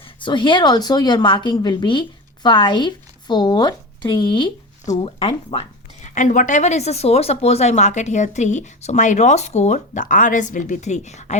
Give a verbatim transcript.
So here also your marking will be five, four, three, two and one. And whatever is the source, suppose I mark it here three. So my raw score, the R S will be three. I